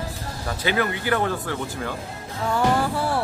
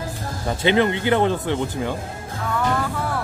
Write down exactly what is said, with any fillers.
자, 제명 위기라고 하셨어요, 못 치면. 어허.